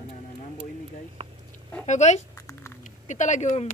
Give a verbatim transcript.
Nah, nah, nambo ini guys. Ya guys, kita lagi